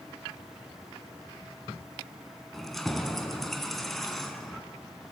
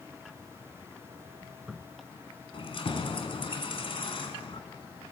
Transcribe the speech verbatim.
(no speech)